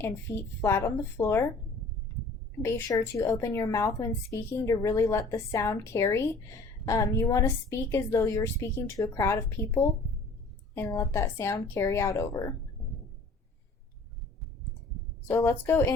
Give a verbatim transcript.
and feet flat on the floor. Be sure to open your mouth when speaking to really let the sound carry. Um, you want to speak as though you're speaking to a crowd of people and let that sound carry out over. So let's go in.